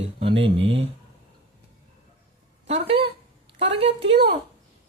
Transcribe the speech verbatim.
අනේ මේ තරගය තරගයක් තියෙනවා